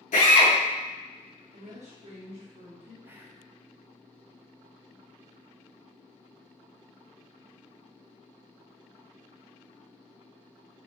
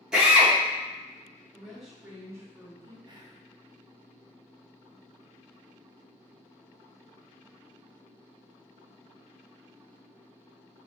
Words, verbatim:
Rest range for